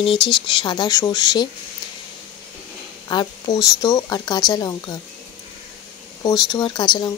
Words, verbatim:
নিয়েছি সাদা সর্ষে আর পোস্ত আর কাঁচা লঙ্কা। পোস্ত আর কাঁচা লঙ্কা